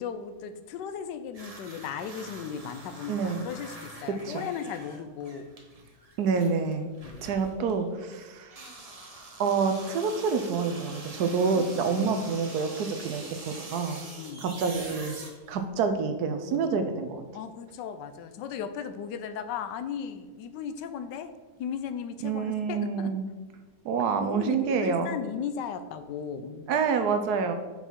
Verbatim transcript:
또, 또 트롯의 세계는 또 이제 나이 드신 분들이 많다 보니까 네. 그러실 수도 있어요. 그쵸. 또래는 잘 모르고. 네네. 제가 또 어, 트로트를 좋아하는 사람인데 저도 진짜 엄마 보는 거 옆에서 그냥 이렇게 보다가 갑자기 갑자기 그냥 스며들게 된 것 같아요. 아 그렇죠, 맞아요. 저도 옆에서 보게 되다가 아니 이분이 최고인데 김희재님이 최고인데. 음, 와, 너무 신기해요. 일단 이미자였다고. 네, 맞아요.